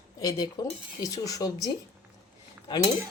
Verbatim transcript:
এই দেখুন কিছু সবজি আমি